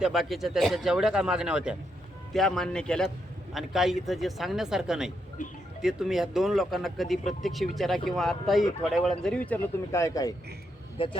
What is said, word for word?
त्या बाकीच्या त्याच्या जेवढ्या काय मागण्या होत्या त्या मान्य केल्यात आणि काही इथं जे सांगण्यासारखं नाही ते तुम्ही ह्या दोन लोकांना कधी प्रत्यक्ष विचारा किंवा आत्ताही थोड्या वेळानं जरी विचारलं तुम्ही काय काय त्याच्या